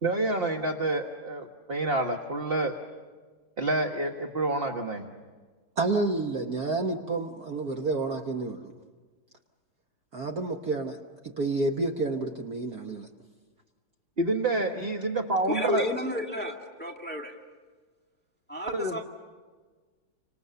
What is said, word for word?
നോയിയാണോ ഇതിന്റെ അകത്ത് മെയിൻ ആള് ഫുള്ള് എല്ലാ എപ്പോഴും ഓണാക്കുന്നേ? അല്ലല്ല, ഞാനിപ്പം അങ്ങ് വെറുതെ ഓണാക്കുന്നേ ഉള്ളൂ. ആദമൊക്കെയാണ് ഇപ്പൊ, ഈ എബി ഒക്കെയാണ് ഇവിടുത്തെ മെയിൻ ആളുകൾ. ഇതിന്റെ ഈ ഇതിന്റെ ഫൗണ്ടർ മെയിൻ ഒന്നും ഇല്ല ഡോക്ടറെ. ഇവിടെ ആർക്ക്